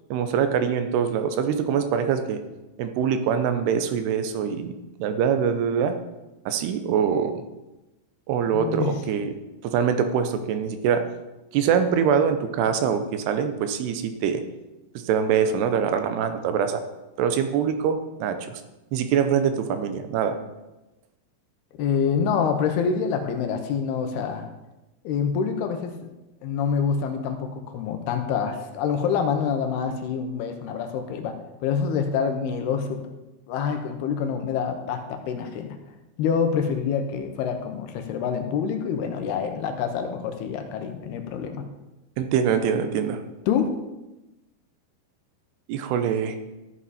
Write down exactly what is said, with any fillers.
demostrar cariño en todos lados. ¿Has visto cómo es parejas que en público andan beso y beso y bla, bla, bla, bla, bla? ¿Así? O, o lo otro, que totalmente opuesto, que ni siquiera, quizá en privado, en tu casa o que salen, pues sí, sí te, pues te dan beso, ¿no? Te agarran la mano, te abrazan. Pero si en público, nachos. Ni siquiera enfrente de tu familia, nada. Eh, no, preferiría la primera, sí, no, o sea, en público a veces no me gusta a mí tampoco como tantas, a lo mejor la mano nada más, sí, un beso, un abrazo, ok, va, pero eso de estar miedoso, ay, en público no, me da tanta pena ajena. Yo preferiría que fuera como reservada en público y bueno, ya en la casa a lo mejor sí, ya cariño, no hay problema. Entiendo, entiendo, entiendo. ¿Tú? Híjole,